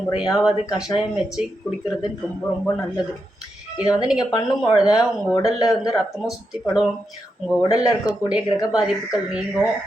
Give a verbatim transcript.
முறையாவது கஷாயம் வச்சு குடிக்கிறது ரொம்ப ரொம்ப நல்லது. இதை வந்து நீங்கள் பண்ணும்பொழுது உங்கள் உடலில் வந்து ரத்தமும் சுற்றிப்படும், உங்கள் உடலில் இருக்கக்கூடிய கிரக பாதிப்புகள் நீங்கும்.